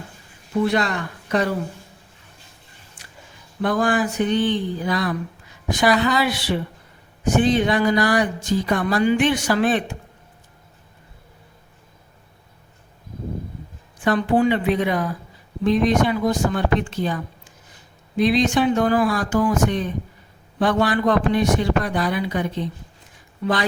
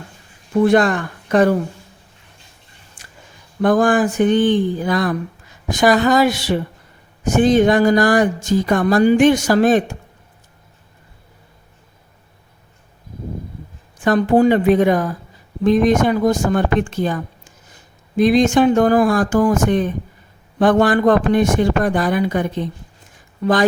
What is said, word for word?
पूजा करूं। भगवान श्री राम सहर्ष श्री रंगनाथ जी का मंदिर समेत संपूर्ण विग्रह विभीषण को समर्पित किया। विभीषण दोनों हाथों से भगवान को अपने सिर पर धारण करके